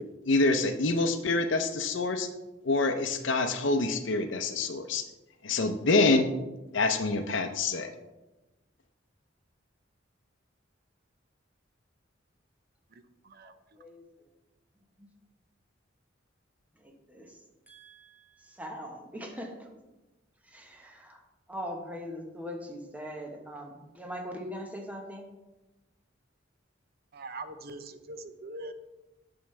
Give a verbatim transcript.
Either it's an evil spirit that's the source, or it's God's Holy Spirit that's the source. And so then that's when your path is set. Make this sound because all praises to what you said. Um, yeah, Michael, were you gonna say something? I was just just agreeing